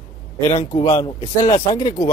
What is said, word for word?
eran cubanos. Esa es la sangre cubana.